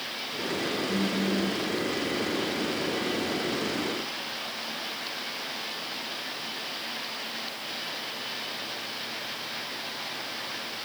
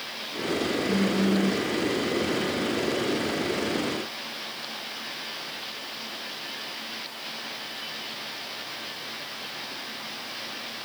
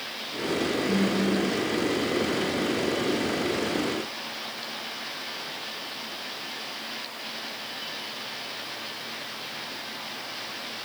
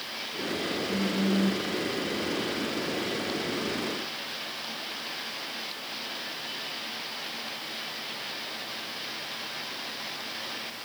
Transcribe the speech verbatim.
(no speech)